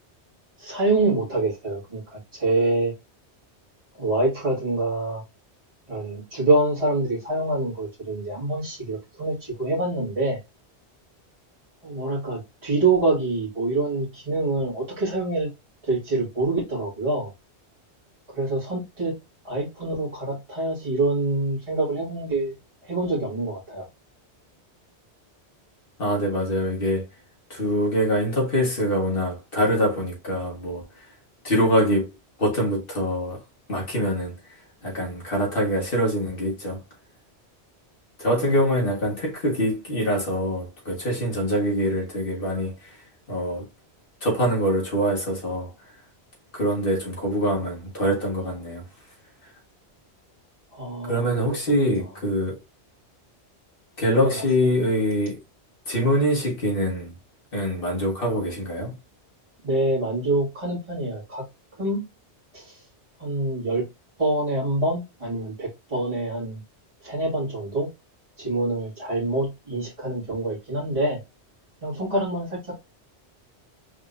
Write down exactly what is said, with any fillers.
사용을 못 하겠어요. 그러니까 제 와이프라든가 이런 주변 사람들이 사용하는 걸 저도 이제 한 번씩 이렇게 손에 쥐고 해봤는데, 뭐랄까, 뒤도 가기 뭐 이런 기능을 어떻게 사용해야 될지를 모르겠더라고요. 그래서 선뜻 아이폰으로 갈아타야지 이런 생각을 해본 게, 해본 적이 없는 것 같아요. 아, 네, 맞아요. 이게 두 개가 인터페이스가 워낙 다르다 보니까 뭐 뒤로 가기 버튼부터 막히면은 약간 갈아타기가 싫어지는 게 있죠. 저 같은 경우에는 약간 테크 기기라서 그 최신 전자기기를 되게 많이 어, 접하는 거를 좋아했어서 그런데 좀 거부감은 덜했던 것 같네요. 그러면 아, 혹시 그렇군요. 그 네, 말씀하세요. 갤럭시의 지문인식 기능은 만족하고 계신가요? 네, 만족하는 편이에요. 가끔 한 열 번에 한 번? 아니면 백 번에 한 세네 번 정도 지문을 잘못 인식하는 경우가 있긴 한데, 그냥 손가락만 살짝